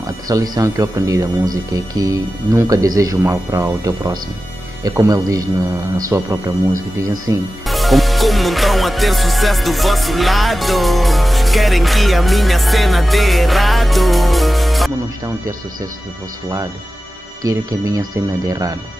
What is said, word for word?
A terceira lição que eu aprendi da música é que nunca desejo mal para o teu próximo. É como ele diz na, na sua própria música, diz assim: como, como não estão a ter sucesso do vosso lado, querem que a minha cena dê errado. Como não estão a ter sucesso do vosso lado, querem que a minha cena dê errado.